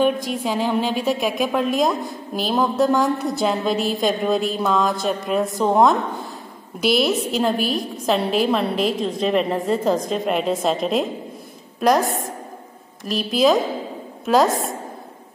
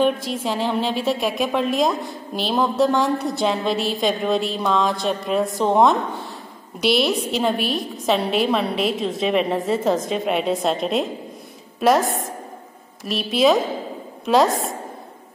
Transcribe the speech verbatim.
third चीज़ यानी हमने अभी तक क्या क्या पढ़ लिया, name of the month January, February, March, April, so on, days in a week Sunday, Monday, Tuesday, Wednesday, Thursday, Friday, Saturday, plus leap year, plus